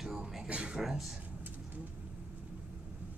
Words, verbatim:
to make a difference.